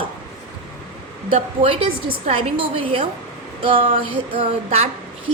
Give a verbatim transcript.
The poet is describing over here uh, uh, that